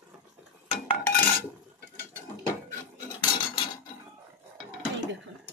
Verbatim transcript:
এই দেখুন